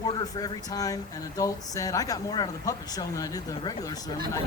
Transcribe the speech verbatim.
quarter for every time an adult said, I got more out of the puppet show than I did the regular sermon. I